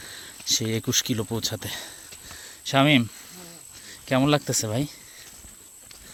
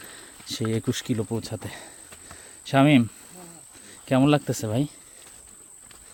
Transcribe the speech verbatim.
সেই একুশ কিলো পৌঁছাতে। শামীম, কেমন লাগতেছে ভাই?